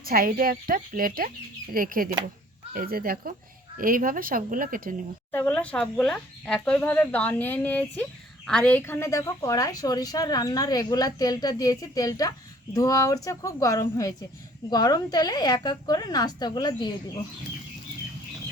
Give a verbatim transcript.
সাইডে একটা প্লেটে রেখে দেব। এই যে দেখো এইভাবে সবগুলো কেটে নেব। এগুলো সবগুলো একইভাবে বানিয়ে নিয়েছি। আর এইখানে দেখো কড়াই সরিষার রান্নার রেগুলার তেলটা দিয়েছি। তেলটা ধোয়া উঠছে, খুব গরম হয়েছে। গরম তেলে এক এক করে নাস্তাগুলো দিয়ে দিব।